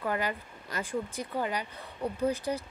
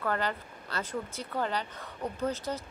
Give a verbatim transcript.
করার সবজি করার অভ্যাসটা